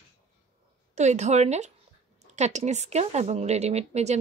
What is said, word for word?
তো এই ধরনের কাটিং স্কেল এবং রেডিমেড মেজারমেন্ট